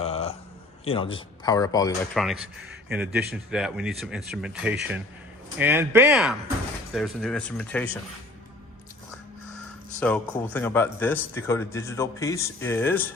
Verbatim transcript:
uh, you know, just power up all the electronics. In addition to that, we need some instrumentation. And bam, there's a new instrumentation. So cool thing about this Dakota Digital piece is